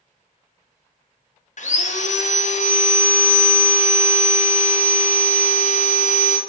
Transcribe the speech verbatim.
(no speech)